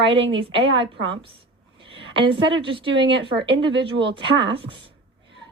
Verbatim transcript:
writing these A I prompts, and instead of just doing it for individual tasks,